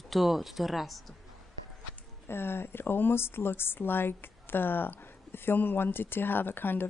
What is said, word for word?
tutto, tutto il resto. Uh, it almost looks like the film wanted to have a kind of